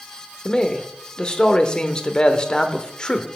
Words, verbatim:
To me, the story seems to bear the stamp of truth.